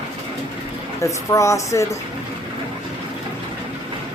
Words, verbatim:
It's frosted.